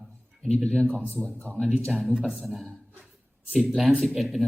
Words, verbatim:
อันนี้เป็นเรื่องของส่วนของอนิจจานุปัสสนาสิบแล้วสิบเอ็ดเป็น